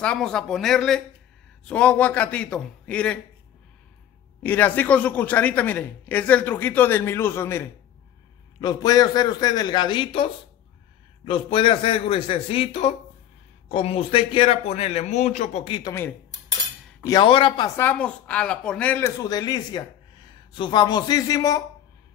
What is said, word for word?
vamos a ponerle su aguacatito. Mire, mire, así con su cucharita, mire. Es el truquito del milusos, mire. Los puede hacer usted delgaditos, los puede hacer gruesecitos, como usted quiera ponerle, mucho, poquito, mire. Y ahora pasamos a la, ponerle su delicia, su famosísimo